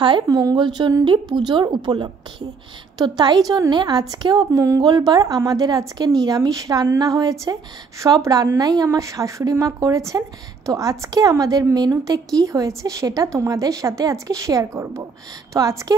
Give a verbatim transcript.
হয় মঙ্গলচণ্ডী পুজোর উপলক্ষে। তো তাই জন্যে আজকেও মঙ্গলবার আমাদের আজকে নিরামিষ রান্না হয়েছে, সব রান্নাই আমার শাশুড়ি মা করেছেন। তো আজকে আমাদের মেনুতে কি হয়েছে সেটা তোমাদের সাথে আজকে শেয়ার করব। তো আজকে